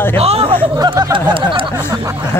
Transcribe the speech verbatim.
Oh!